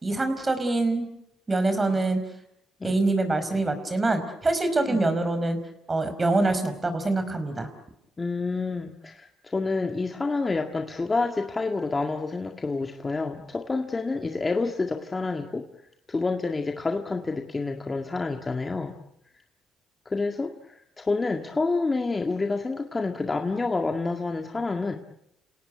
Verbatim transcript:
이상적인 면에서는 음. A님의 말씀이 맞지만 현실적인 음. 면으로는 어 영원할 순 없다고 생각합니다. 음. 저는 이 사랑을 약간 두 가지 타입으로 나눠서 생각해 보고 싶어요. 첫 번째는 이제 에로스적 사랑이고, 두 번째는 이제 가족한테 느끼는 그런 사랑 있잖아요. 그래서 저는 처음에 우리가 생각하는 그 남녀가 만나서 하는 사랑은